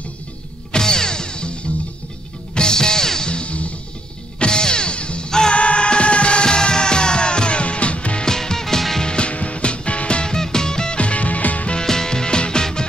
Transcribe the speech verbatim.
(no speech)